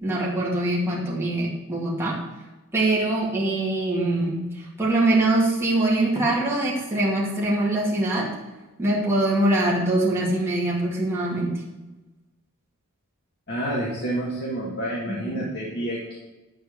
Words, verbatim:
no recuerdo bien cuánto mide Bogotá, pero em, por lo menos si voy en carro de extremo a extremo en la ciudad, me puedo demorar dos horas y media aproximadamente. Ah, de extremo a extremo, vaya, imagínate. Y aquí